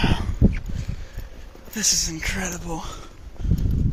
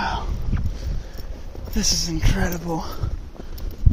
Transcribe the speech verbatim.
Wow. This is incredible.